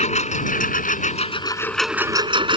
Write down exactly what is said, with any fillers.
(no speech)